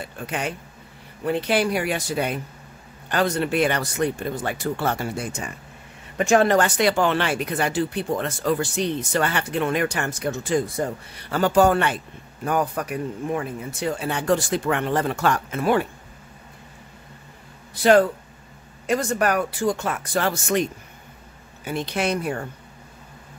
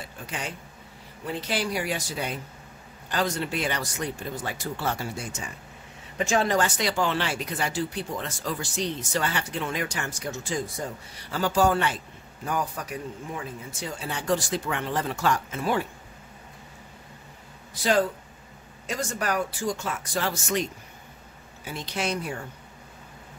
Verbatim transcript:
okay? When he came here yesterday, I was in the bed, I was asleep, but it was like two o'clock in the daytime. But y'all know I stay up all night because I do people that's overseas, so I have to get on their time schedule too. So I'm up all night and all fucking morning until, and I go to sleep around eleven o'clock in the morning. So it was about two o'clock, so I was asleep. And he came here